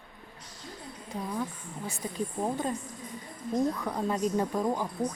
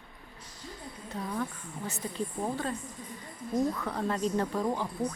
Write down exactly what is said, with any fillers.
Так, ось такі ковдри. Пух, навіть не перу, а пух